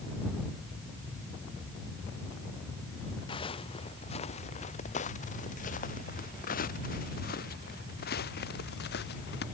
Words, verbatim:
(no speech)